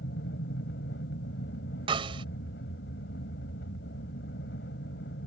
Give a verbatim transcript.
(no speech)